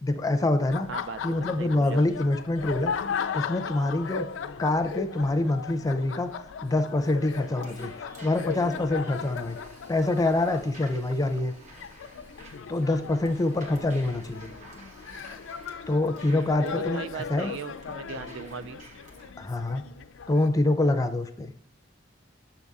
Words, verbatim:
देखो ऐसा होता है ना हाँ बात कि मतलब जो सही बोली नॉर्मली आपने। इन्वेस्टमेंट रूल है उसमें तुम्हारी जो कार पे तुम्हारी मंथली सैलरी का दस परसेंट ही खर्चा होना चाहिए, तुम्हारा पचास परसेंट खर्चा हो रहा है भाई, पैसा ठहरा रहा है, तीस हजार ई एम आई जा रही है, तो दस परसेंट से ऊपर खर्चा नहीं होना चाहिए। तो तीनों कार पे वो तुम तुम्हारी बात ऐसा है। सही है, उस पर मैं ध्यान दूंगा अभी। हाँ हाँ, तो उन तीनों को लगा दो उस पे।